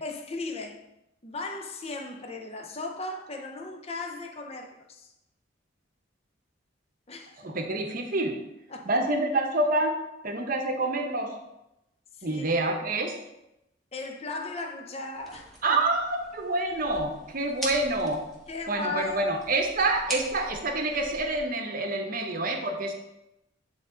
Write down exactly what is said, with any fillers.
Escribe, van siempre en la sopa, pero nunca has de comerlos. Jope, qué difícil. Van siempre en la sopa, pero nunca has de comerlos. Sí. Ni idea, ¿qué es? El plato y la cuchara. ¡Ah, qué bueno! ¡Qué bueno! Qué bueno, bueno, bueno. Esta, esta, esta tiene que ser en el, en el medio, ¿eh? Porque es